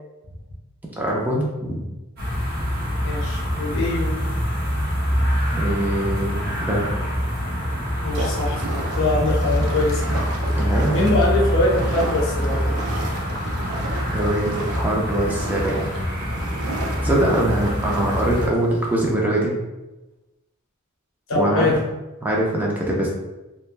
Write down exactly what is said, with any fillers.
árbol. Escudeio. E branco. Nossa, falando aquela coisa. Bem no ar de Flórida, tá pra cima. Related hardware setting. So that uh, أول جزء من الرواية دي. وعارف عارف إنها اتكتبت